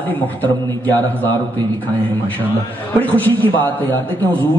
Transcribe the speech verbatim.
मोहतरम ने ग्यारह हजार रुपये लिखाए हैं माशाल्लाह। बड़ी खुशी की बात है यार। देखें हुजूर